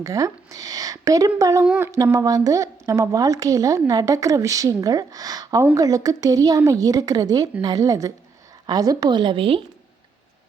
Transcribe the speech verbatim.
பெரும்பாலும் நம்ம வந்து நம்ம வாழ்க்கையில் நடக்கிற விஷயங்கள் அவங்களுக்கு தெரியாமல் இருக்கிறதே நல்லது. அது போலவே